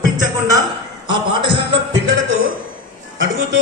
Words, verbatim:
ఆ పాఠశాలలో పిల్లలకు అడుగుతూ